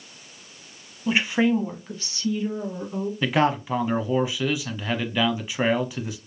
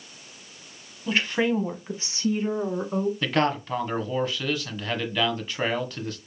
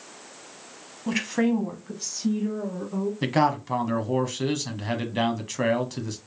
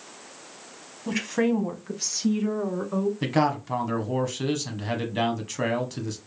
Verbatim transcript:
Which framework of cedar or oak? They got upon their horses and headed down the trail to this